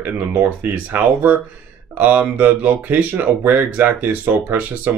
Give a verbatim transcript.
in the Northeast. However, um, the location of where exactly is so precious and